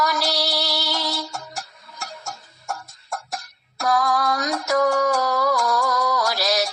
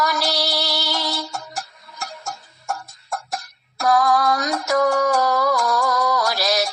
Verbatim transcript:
মম তোর